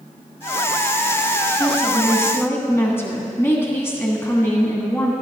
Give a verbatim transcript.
Such a very slight matter. Make haste and come in and warm